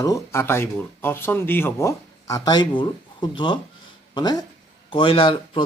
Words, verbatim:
আৰু আটাইবোৰ অপচন ডি হ'ব আটাইবোৰ শুদ্ধ মানে কয়লাৰ